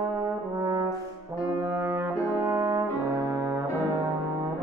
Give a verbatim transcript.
(no speech)